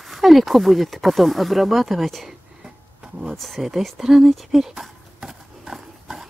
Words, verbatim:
А легко будет потом обрабатывать. Вот с этой стороны теперь.